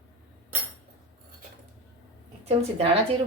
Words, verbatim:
એક ચમચી ધાણા જીરું